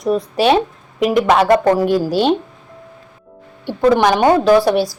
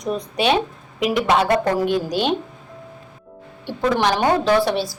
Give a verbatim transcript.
చూస్తే పిండి బాగా పొంగింది. ఇప్పుడు మనము దోశ వేసు